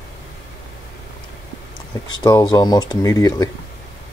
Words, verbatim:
It stalls almost immediately.